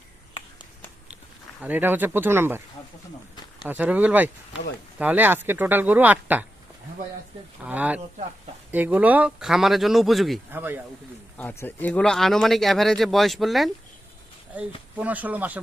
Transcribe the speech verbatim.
আর এটা হচ্ছে প্রথম নাম্বার। আচ্ছা রবিকুল ভাই, তাহলে আজকে টোটাল গরু আটটা। আর এগুলো খামারের জন্য উপযোগী? হ্যাঁ ভাই উপযোগী। আচ্ছা, এগুলো আনুমানিক এভারেজে বয়স বললেন? এই পনেরো ষোলো মাসের